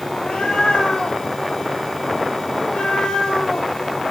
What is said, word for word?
(no speech)